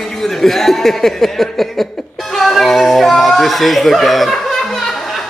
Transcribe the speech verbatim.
You with a bag and everything. Oh, this is the gun.